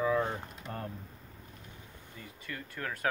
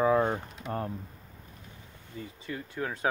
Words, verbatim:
There are um, these two two hundred seventy